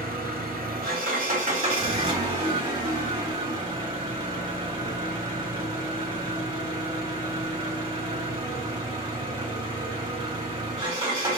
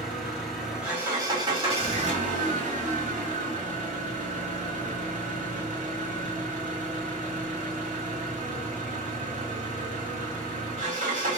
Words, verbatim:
(no speech)